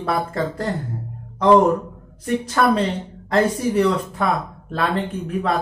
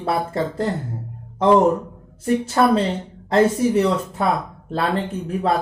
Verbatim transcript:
बात करते हैं और शिक्षा में ऐसी व्यवस्था लाने की भी बात